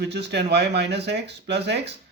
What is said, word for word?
which is ten y minus x plus x,